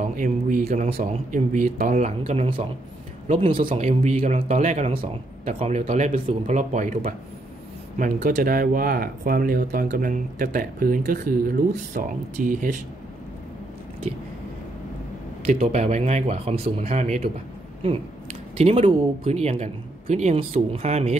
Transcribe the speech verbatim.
สอง เอ็ม วี กำลังสอง เอ็ม วี ตอนหลังกำลังสองลบหนึ่งส่วนสอง เอ็ม วี กำลังตอนแรกกำลังสองแต่ความเร็วตอนแรกเป็นศูนย์เพราะเราปล่อยถูกปะมันก็จะได้ว่าความเร็วตอนกำลังจะแตะพื้นก็คือรูทสอง จี เอช ติดตัวแปรไว้ง่ายกว่าความสูงมันห้าเมตรถูกปะอืมทีนี้มาดูพื้นเอียงกันพื้นเอียงสูงห้าเมตร